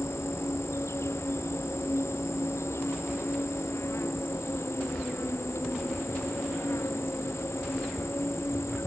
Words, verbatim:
(no speech)